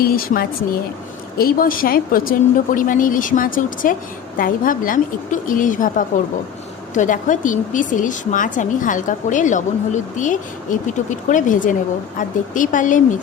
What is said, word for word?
ইলিশ মাছ নিয়ে। এই বর্ষায় প্রচণ্ড পরিমাণে ইলিশ মাছ উঠছে, তাই ভাবলাম একটু ইলিশ ভাপা করব। তো দেখো তিন পিস ইলিশ মাছ আমি হালকা করে লবণ হলুদ দিয়ে এপিট ওপিট করে ভেজে নেব। আর দেখতেই পারলে